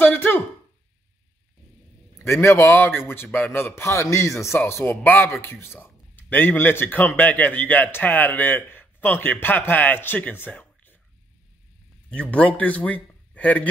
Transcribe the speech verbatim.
Sunday too. They never argue with you about another Polynesian sauce or a barbecue sauce. They even let you come back after you got tired of that funky Popeye's chicken sandwich. You broke this week, had to get